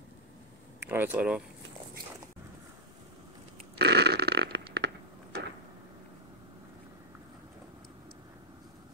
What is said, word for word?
Alright, let's light off.